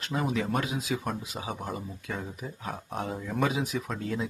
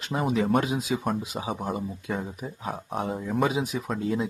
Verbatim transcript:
ತಕ್ಷಣ ಒಂದು emergency fund ಸಹ ಬಹಳ ಮುಖ್ಯ ಆಗುತ್ತೆ. ಆ ಎಮರ್ಜೆನ್ಸಿ ಫಂಡ್ ಏನಕ್ಕೆ